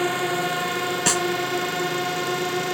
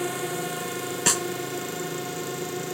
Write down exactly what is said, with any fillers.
(no speech)